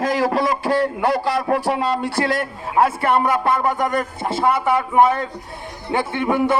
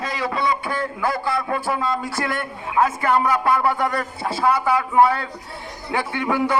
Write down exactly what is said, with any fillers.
এই উপলক্ষে নৌকা পৌঁছানো মিছিলে আজকে আমরা পারবাজারের সাত আট নয়ের নেতৃবৃন্দ